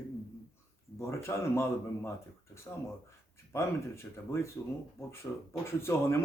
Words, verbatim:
богородчани мали би мати так само чи пам'ятник, чи таблицю. Ну, поки що, поки що цього немає.